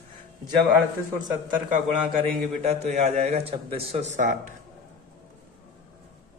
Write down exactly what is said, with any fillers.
जब अड़तीस और सत्तर का गुणा करेंगे बेटा तो ये आ जाएगा छब्बीस सौ साठ।